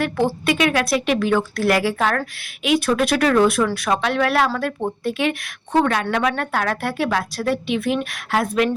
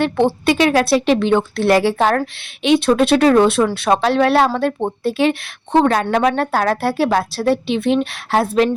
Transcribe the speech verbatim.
প্রত্যেকের কাছে একটা বিরক্তি লাগে, কারণ এই ছোট ছোট রসুন সকালবেলা আমাদের প্রত্যেকের খুব রান্নাবান্নার তাড়া থাকে, বাচ্চাদের টিফিন, হাজব্যান্ড